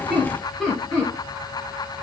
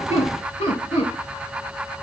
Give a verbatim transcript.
(no speech)